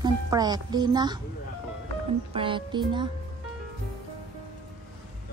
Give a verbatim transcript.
มันแปลกดีนะมันแปลกดีนะ